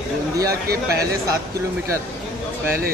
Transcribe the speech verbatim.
गोंदिया के पहले सात किलोमीटर पहले